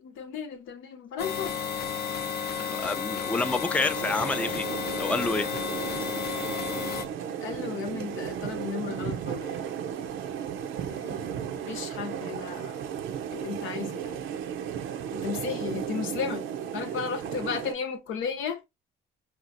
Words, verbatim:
انت منين انت منين من فرنسا؟ ولما ابوك عرف عمل ايه فيه؟ لو قال له ايه؟ قال له يا ابني انت طلب النمره غلط. مفيش حاجه، انت عايز ايه؟ انت مسيحي، انت مسلمه. انا كمان رحت بقى تاني يوم الكليه